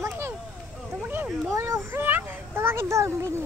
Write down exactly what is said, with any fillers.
তোমাকে তোমাকে বড় হয়ে তোমাকে ধরবে।